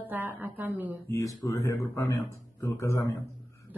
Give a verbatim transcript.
Tá a caminho. Isso, por reagrupamento, pelo casamento.